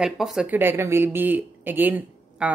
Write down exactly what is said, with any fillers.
help of circuit diagram, we'll be again